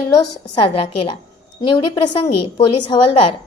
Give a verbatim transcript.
जल्लोष साजरा केला। निवडीप्रसंगी पोलीस हवालदार